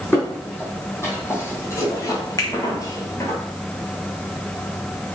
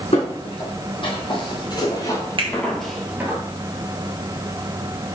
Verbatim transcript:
(no speech)